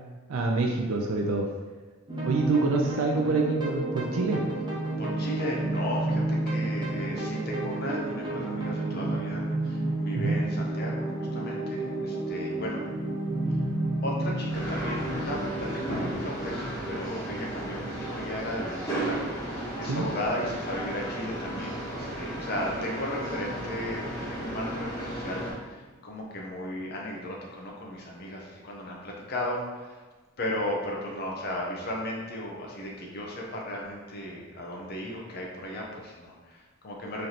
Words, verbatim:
a México sobre todo. Oye, ¿tú conoces algo por aquí, por, por Chile? Por Chile, no, fíjate que eh, sí tengo una de mis mejores amigas de toda la vida, vive en Santiago, justamente. Este, bueno, otra chica también, una mujer de Cancún Fronteras, pero ella cambió, como ella era de frontera, es ¿Mm? abogada y se fue a vivir a Chile también. Este, o sea, tengo referente, tema referente social, como que muy anecdótico, ¿no? Con mis amigas, así cuando me han platicado. Pero, pero pues no, o sea, visualmente o así de que yo sepa realmente a dónde ir o qué hay por allá, pues no. Como que me